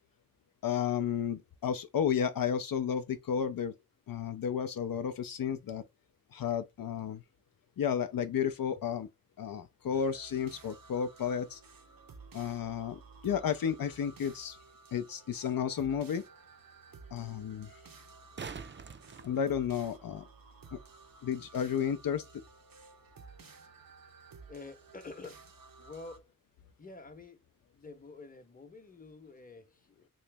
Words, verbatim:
Um, also, oh yeah, I also love the color. There, uh, there was a lot of scenes that had, um, yeah, like, like beautiful um, uh, color schemes or color palettes. Uh, yeah, I think I think it's it's it's an awesome movie. Um, and I don't know, uh, did are you interested? Uh, well, yeah, I mean, the, mo- the movie look, uh,